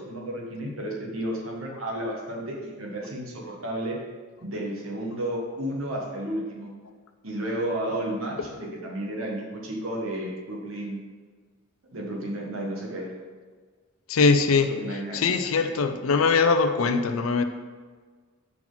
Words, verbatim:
segundo Rockini, pero este tío Stamper habla bastante y me parece insoportable del segundo uno hasta el último. Y luego ha dado el match de que también era el mismo chico de Brooklyn, de Brooklyn Nine-Nine, no sé qué. Sí, sí, sí, cierto. No me había dado cuenta, no me había